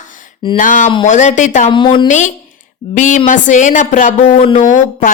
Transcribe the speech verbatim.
నా మొదటి తమ్ముణ్ణి భీమసేన ప్రభువును